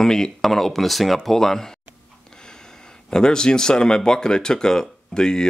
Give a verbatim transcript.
Let me, I'm going to open this thing up. Hold on. Now there's the inside of my bucket. I took a the